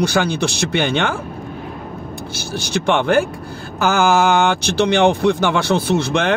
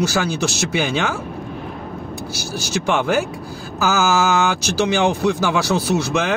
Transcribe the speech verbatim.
zmuszanie do szczepienia, szczepawek, a czy to miało wpływ na waszą służbę?